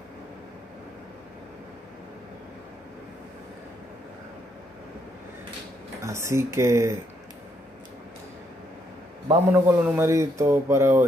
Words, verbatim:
Así que vámonos con los numeritos para hoy.